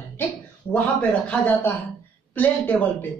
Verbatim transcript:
ठीक, वहां पे रखा जाता है प्लेन टेबल पे।